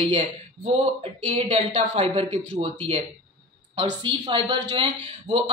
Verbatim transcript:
है वो ए delta fibre के थ्रू होती है और सी फाइबर जो है वो